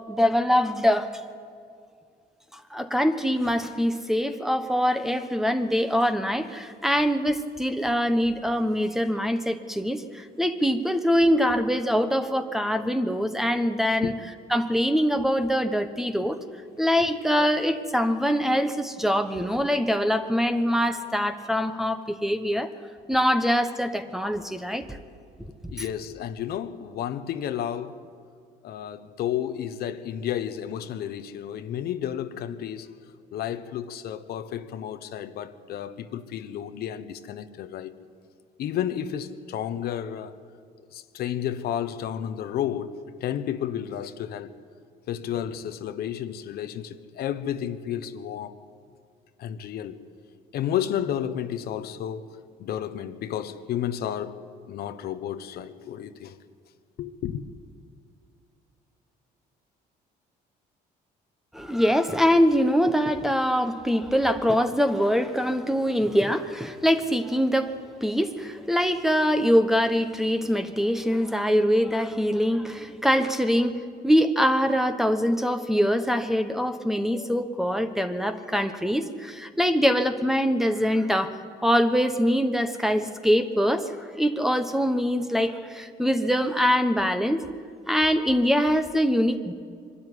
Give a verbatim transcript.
Developed a country must be safe uh, for everyone day or night, and we still uh, need a major mindset change, like people throwing garbage out of a car windows and then complaining about the dirty roads, like uh, it's someone else's job, you know. Like development must start from our behavior, not just the technology, right? Yes, and you know, one thing I love uh, though is that India is emotionally rich. You know, in many developed countries, life looks uh, perfect from outside, but uh, people feel lonely and disconnected, right? Even if a stronger uh, stranger falls down on the road, ten people will rush to help. Festivals, uh, celebrations, relationships, everything feels warm and real. Emotional development is also development because humans are not robots, right? What do you think? Yes, and you know that uh, people across the world come to India like seeking the peace, like uh, yoga retreats, meditations, Ayurveda healing, culturing. We are uh, thousands of years ahead of many so called developed countries. Like development doesn't uh, always mean the skyscrapers, it also means like wisdom and balance. And India has the unique